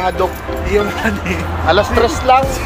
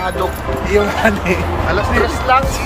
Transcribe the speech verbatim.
Adok, yung ano eh. Alas tres lang.